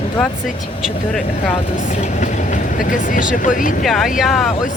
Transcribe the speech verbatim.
двадцять чотири градуси. Таке свіже повітря, а я ось